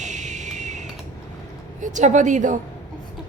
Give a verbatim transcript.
চাপা দিয়ে দাও।